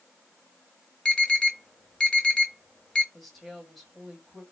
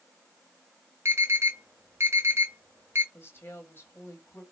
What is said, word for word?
His tail was wholly quick